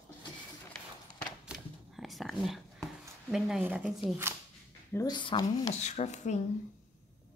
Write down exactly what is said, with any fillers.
Hải sản này. Bên này là cái gì? Lướt sóng và surfing.